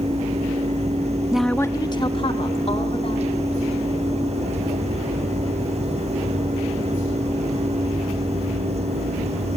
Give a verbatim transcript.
Now I want you to tell Papa all about it.